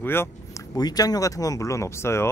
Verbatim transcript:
고요. 뭐 입장료 같은 건 물론 없어요.